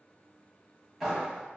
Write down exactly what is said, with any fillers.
(no speech)